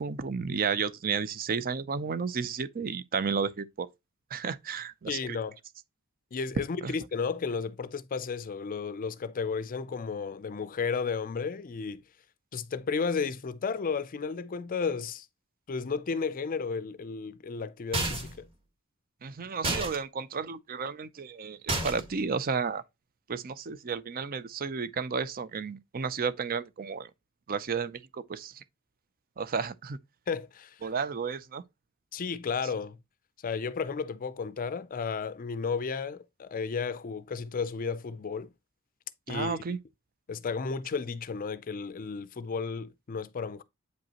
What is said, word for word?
pum, pum. Y ya yo tenía dieciséis años más o menos, diecisiete, y también lo dejé por las Sí, no. críticas. Y es, es muy Ajá. triste, ¿no? Que en los deportes pasa eso, lo- los categorizan como de mujer o de hombre y pues te privas de disfrutarlo. Al final de cuentas, pues no tiene género el, el- el- la actividad física. Ujú, o sí, o de encontrar lo que realmente es para ti. O sea, pues no sé si al final me estoy dedicando a eso en una ciudad tan grande como la Ciudad de México, pues, o sea, por algo es, ¿no? Sí, claro. O sea, yo por ejemplo te puedo contar, a mi novia, ella jugó casi toda su vida fútbol Ah, ok. y está mucho el dicho, ¿no? De que el, el fútbol no es para mujeres.